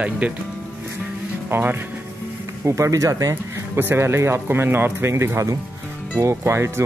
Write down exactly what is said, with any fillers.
Like that. और ऊपर भी जाते हैं, उससे पहले ही आपको मैं नॉर्थ विंग दिखा दूँ, वो क्वाइट